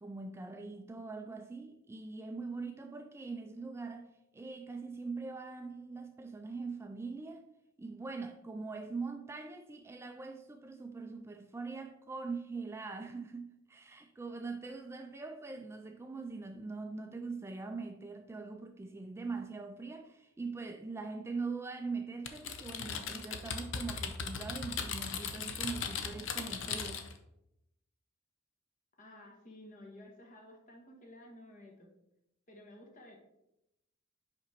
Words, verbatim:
como en carrito o algo así, y es muy bonito porque en ese lugar eh, casi siempre van las personas en familia. Y bueno, como es montaña, sí, el agua es súper, súper, súper fría, congelada. Como no te gusta el frío, pues no sé, como si no, no, no te gustaría meterte o algo, porque si es demasiado fría y pues la gente no duda en meterse porque bueno, nosotros ya estamos como acostumbrados y pues nos gusta así como súper con el frío. Ah, sí, no, yo esas aguas tan congeladas no me meto. Pero me gusta ver.